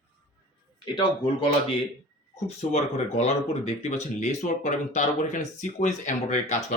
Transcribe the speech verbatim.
এটাও গোল গলা দিয়ে খুব সোবার করে গলার উপরে দেখতে পাচ্ছেন লেস ওয়ার্ক করা এবং তার উপর এখানে সিকোয়েন্স এমব্রয়ডারি কাজ করা।